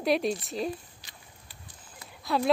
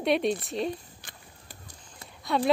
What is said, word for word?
दे दीजिए। हम लोग